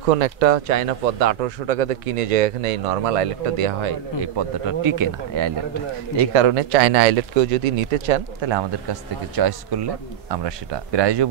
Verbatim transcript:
এখন একটা চায়না পদ্মা আঠারোশো টাকাতে কিনে যে এখানে এই নর্মাল আইলেটটা দেওয়া হয়, এই পদ্মাটা টিকে না এই আইলেটটা। এই কারণে চায়না আইলেট কেউ যদি নিতে চান তাহলে আমাদের কাছ থেকে চয়েস করলে আমরা সেটা প্রাইজও